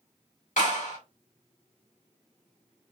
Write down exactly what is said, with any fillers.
(no speech)